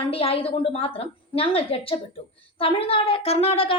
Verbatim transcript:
വണ്ടിയായതുകൊണ്ട് മാത്രം ഞങ്ങൾ രക്ഷപ്പെട്ടു. തമിഴ്നാട്, കർണാടക,